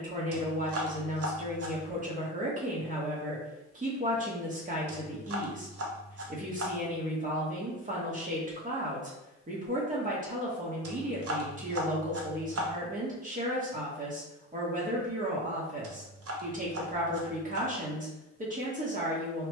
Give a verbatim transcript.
Tornado watch is announced during the approach of a hurricane, however, keep watching the sky to the east. If you see any revolving, funnel-shaped clouds, report them by telephone immediately to your local police department, sheriff's office, or Weather Bureau office. If you take the proper precautions, the chances are you will